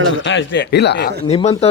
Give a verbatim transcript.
ಅಷ್ಟೇ. ಇಲ್ಲ ನಿಮ್ಮಂತ